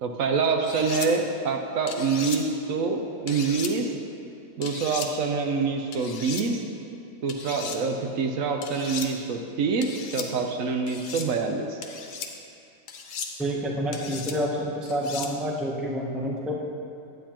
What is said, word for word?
तो पहला ऑप्शन है आपका उन्नीस सौ उन्नीस, दूसरा ऑप्शन है उन्नीस सौ बीस, दूसरा तीसरा ऑप्शन है उन्नीस सौ तीस, चौथा ऑप्शन है उन्नीस सौ बयालीस। ठीक है, तो मैं तीसरे ऑप्शन के साथ जाऊंगा जो कि उन्नीस सौ